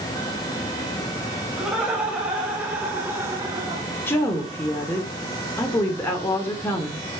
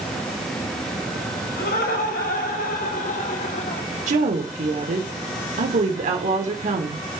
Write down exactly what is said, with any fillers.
Joe, he added, I believe the outlaws are coming.